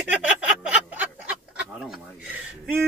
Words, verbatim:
I don't like that shit.